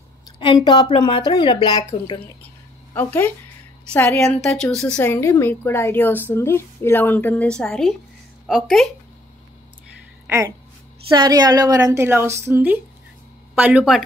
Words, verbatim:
And టాప్లో మాత్రం ఇలా బ్లాక్ ఉంటుంది. ఓకే, శారీ అంతా చూసేసేయండి, మీకు కూడా ఐడియా వస్తుంది. ఇలా ఉంటుంది sari. Okay, and sari all over అంతా ఇలా వస్తుంది. పళ్ళు పాటు